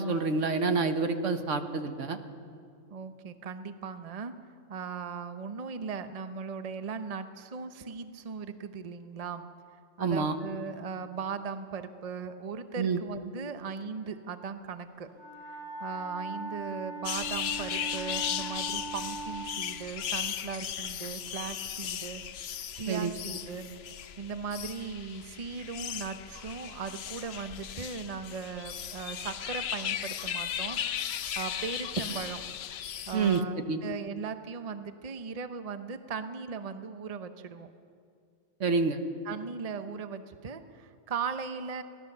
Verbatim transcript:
சொல்றீங்களா? ஏன்னா நான் இதுவரைக்கும் அது சாப்பிட்டதில்ல. ஓகே. கண்டிப்பாங்க. ஆ ஒண்ணும் இல்ல. நம்மளோட எல்லா நட்ஸும், சீட்ஸும் இருக்குது இல்லீங்களா? ஆமா. அதாவது அ பாதாம் பருப்பு, ஒருத்தருக்கு ம். வந்து ஐந்து அதான் கணக்கு. ஆ ஐந்து பாதாம் பருப்பு, இந்த மாதிரி pumpkin seed, sunflower seed, flax seed, சியா சரி. சீடு இந்த மாதிரி சீடும், நட்ஸும் அது கூட வந்துட்டு நாங்க அ சர்க்கரை பயன்படுத்த மாட்டோம். அ பேரிச்சம்பழம். ஆ ம். சரி. இது எல்லாத்தையும் வந்துட்டு இரவு வந்து தண்ணீல வந்து ஊற வச்சுடுவோம். சரிங்க. தண்ணீல ஊற வச்சுட்டு, காலையில